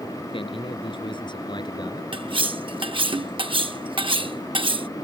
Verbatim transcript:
Can any of these reasons apply to God?